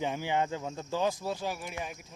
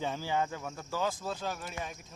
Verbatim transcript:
हामी आज भन्दा दस वर्ष अगाडि आएको थियौँ।